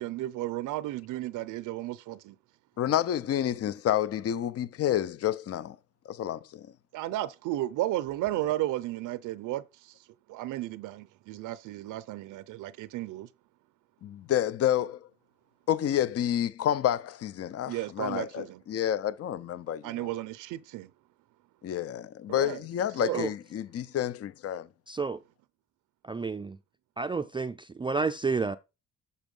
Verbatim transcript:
Ronaldo is doing it at the age of almost forty. Ronaldo is doing it in Saudi. They will be pairs just now. That's all I'm saying. And that's cool. What was when Ronaldo was in United? What I mean, did he bang his last his last time in United? Like eighteen goals. The the okay, yeah, the comeback season. Ah, yes, man, comeback I, season. I, yeah, I don't remember. And know. It was on a shit team. Yeah, but right. he had like so, a, a decent return. So, I mean, I don't think when I say that